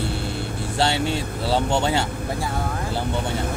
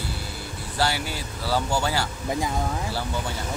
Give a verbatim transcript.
Desain ini terlampau banyak. Banyak lah. Eh? Terlampau banyak.